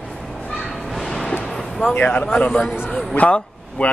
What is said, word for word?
Why, yeah, I, I don't know. Huh?